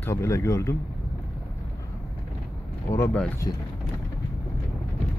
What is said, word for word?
tabela gördüm. Ora belki.